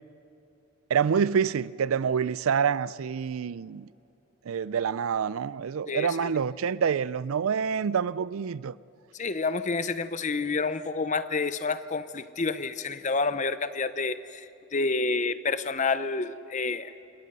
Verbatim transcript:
era muy difícil que te movilizaran así eh, de la nada, ¿no? Eso Sí, era más en sí. los ochenta y en los noventa, muy poquito. Sí, digamos que en ese tiempo sí vivieron un poco más de zonas conflictivas y se necesitaba una mayor cantidad de, de personal eh,